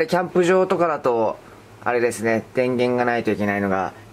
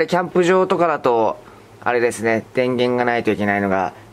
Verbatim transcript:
キャンプ場とかだと、あれですね、電源がないといけないのが、